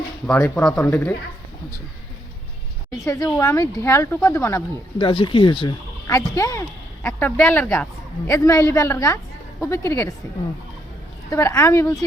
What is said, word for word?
বাড়ি পুরাতন ডিগ্রি। আচ্ছা বলছে যে ও আমি ঢেল টুকো দেবো না ভুয়ে। আজকে কি হয়েছে? আজকে একটা বেলের গাছ, এজমাইলি বেলের গাছ ও বিক্রি করেছে। তো এবার আমি বলছি